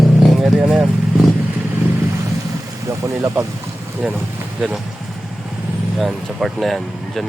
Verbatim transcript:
Yung area na yan. Diyan ko nilapag. Yan o. Diyan o. Yan, sa part na yan. Diyan.